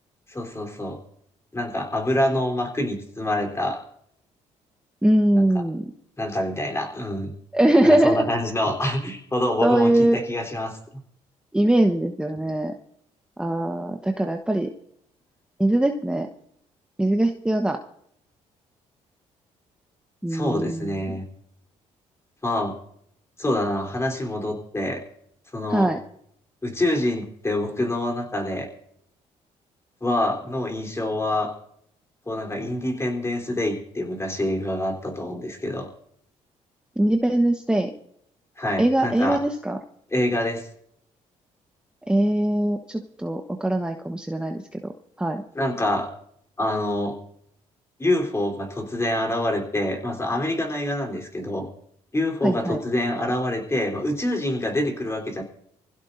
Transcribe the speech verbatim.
そうそうそう。なんか油の膜に包まれた、うなんか、ん。なんかみたいな。うん。なんかそんな感じのことを僕そうも聞いたいう気がします。イメージですよね。ああ、だからやっぱり水ですね。水が必要だ。うそうですん。ね。まあ、そうだな。話戻って、その、はい。宇宙人って僕の中では、の印象は、こうなんかインディペンデンス・デイって昔映画があったと思うんですけど、インディペンデンス・デイ。映はい。画、映画でなんか、すか？映画です。えー、ちょっとわからないかもしれないですけど。はい。なんか、あの、ユーフォー が突然現れて、まあ、そのアメリカの映画なんですけど、ユーフォー がはいはい。突然現れて、まあ、宇宙人が出てくるわけじゃ